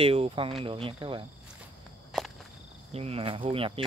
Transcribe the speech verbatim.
tiêu phân được nha các bạn. Nhưng mà thu nhập như